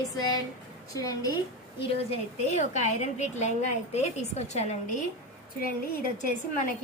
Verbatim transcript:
చూడండి ఈ రోజు అయితే ఒక ఐరన్ ప్లేట్ లెహంగా అయితే తీసుకొచ్చానండి. చూడండి ఇది వచ్చేసి మనకి